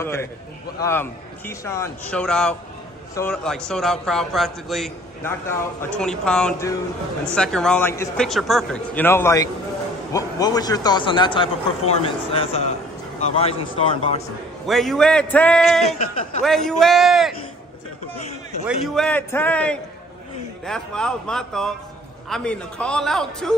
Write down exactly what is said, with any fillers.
Okay. Um, Keyshawn showed out, sold like sold out crowd practically. Knocked out a twenty pound dude in second round. Like, it's picture perfect. You know, like, what what was your thoughts on that type of performance as a, a rising star in boxing? Where you at, Tank? Where you at? Where you at, Tank? That's what was my thoughts. I mean, the call out too.